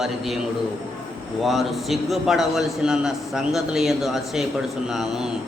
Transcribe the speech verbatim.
వారి దేవుడు వారు సిగ్గుపడవలసిన సంగతుల యందు అతిశయపడుచున్నాను.